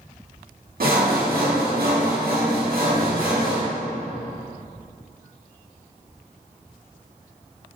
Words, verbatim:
(no speech)